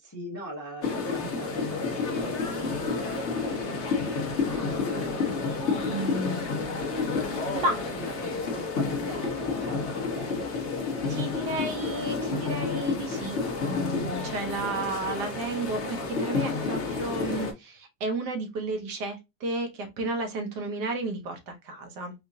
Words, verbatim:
Sì, no, la la cosa Mah Ti direi ti direi di sì. Cioè la la tengo perché per me è proprio mhmm, è una di quelle ricette che appena la sento nominare mi riporta a casa.